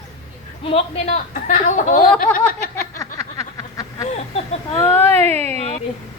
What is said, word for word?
มกได้เนาะโอ้ย